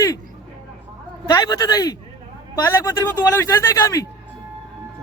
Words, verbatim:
काय पद्धत आहे? पालकमंत्री मग तुम्हाला विचारायचं आहे का आम्ही?